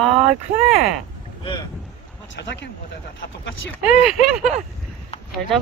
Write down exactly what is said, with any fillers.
아, 크네. 네. 잘 잡기는 못해. 다 똑같이요. 잘 잡.